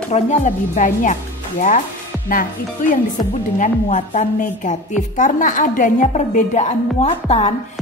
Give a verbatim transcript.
elektronnya lebih banyak ya. Nah, itu yang disebut dengan muatan negatif. Karena adanya perbedaan muatan,